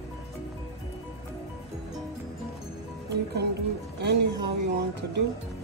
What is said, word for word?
You can do anyhow you want to do.